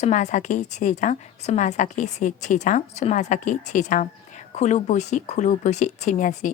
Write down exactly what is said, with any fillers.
つま先ခြေချောင်းつま先ခြေချောင်းつま先ခြေချောင်းခုလူပုရှိခုလူပုရှိခြေမျက်စိ